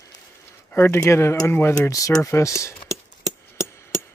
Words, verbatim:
Hard to get an unweathered surface.